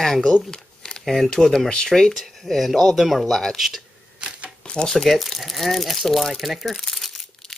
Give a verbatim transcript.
angled, and two of them are straight, and all of them are latched. Also get an S L I connector